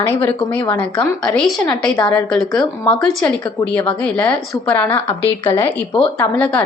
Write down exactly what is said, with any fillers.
அனைவருக்குமே வணக்கம். ரேஷன் அட்டைதாரர்களுக்கு மகிழ்ச்சி அளிக்கக்கூடிய வகையில் சூப்பரான அப்டேட்களை இப்போ தமிழக